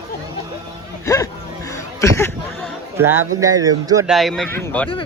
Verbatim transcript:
ปลาเพิ่งได้ลืมชั่วใดไม่ถึงบด